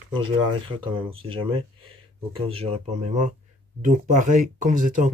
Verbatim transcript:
Non, je vais l'arrêter quand même, on sait jamais. Au cas où je n'aurai pas en mémoire. Donc pareil, quand vous êtes en